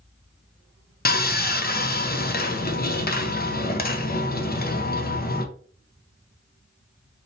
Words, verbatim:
(no speech)